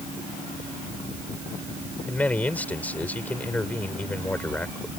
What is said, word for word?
In many instances, you can intervene even more directly.